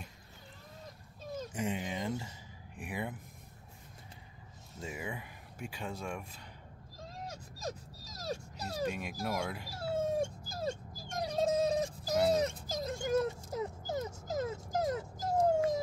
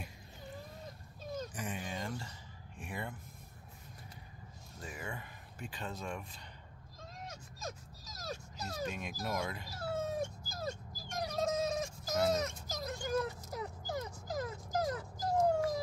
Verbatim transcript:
And you hear them there because of he's being ignored. Kind of